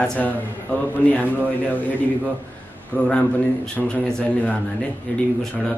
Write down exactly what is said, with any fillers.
अच्छा अब पनि हाम्रो अहिले अब एडिबी को प्रोग्राम पनि सँगसँगै चल्ने भए हुनाले एडिबी को सडक